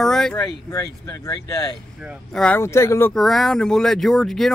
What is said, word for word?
All right. Great, great. It's been a great day. Yeah. All right, we'll yeah. take a look around and we'll let George get on.